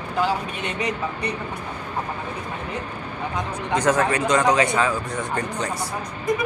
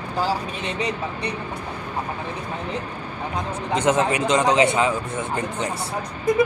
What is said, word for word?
Wala akong B eleven, parting, tapos apat na redes mainit. Isa sa kwento na to guys ha, isa sa kwento guys.